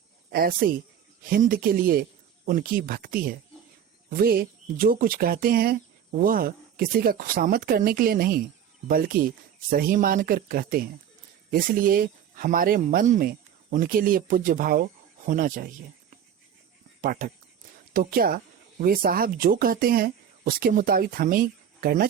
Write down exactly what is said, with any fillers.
ऐसे हिंद के लिए उनकी भक्ति है। वे जो कुछ कहते हैं वह किसी का खुशामद करने के लिए नहीं बल्कि सही मानकर कहते हैं। इसलिए हमारे मन में उनके लिए पूज्य भाव होना चाहिए। पाठक, तो क्या वे साहब जो कहते हैं उसके मुताबिक हमें करना